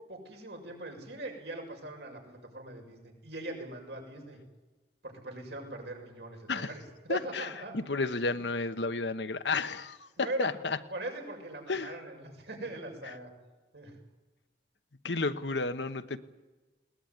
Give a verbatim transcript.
poquísimo tiempo en el cine y ya lo pasaron a la plataforma de Disney. Y ella demandó a Disney porque pues le hicieron perder millones de dólares. Y por eso ya no es La Viuda Negra. Bueno, por eso y porque la mataron en la, en la saga. Qué locura, no, no te...